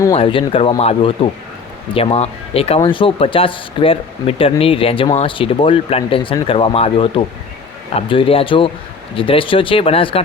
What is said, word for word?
આયોજન કરવામાં આવ્યું હતું, જેમાં એકાવનસો પચાસ સ્ક્વેર મીટરની રેન્જમાં સીડબોલ પ્લાન્ટેશન કરવામાં આવ્યું હતું। આપ જોઈ રહ્યા છો જે દ્રશ્યો છે બનાસકાંઠા